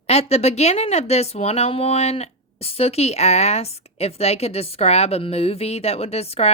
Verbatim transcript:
At the beginning of this one-on-one, Sookie asked if they could describe a movie that would describe